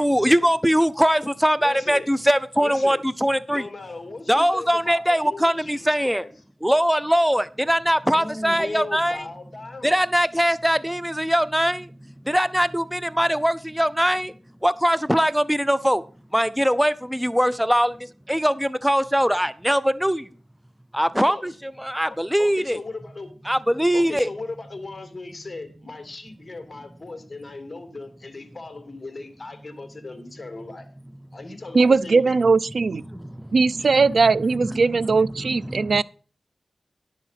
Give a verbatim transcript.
You gonna be who Christ was talking about in Matthew seven, twenty-one through twenty-three. Those on that day will come to me saying, Lord, Lord, did I not prophesy in your name? Did I not cast out demons in your name? Did I not do many mighty works in your name? What Christ's reply gonna be to them folk? Man, get away from me, you works of lawlessness. He gonna give him the cold shoulder. I never knew you. I promise you, man. I believe okay, it. So what about the, I believe okay, it. So what about the ones when he said, my sheep hear my voice and I know them and they follow me and they I give unto them eternal life? Are he talking he was given those sheep. He said that he was given those sheep and that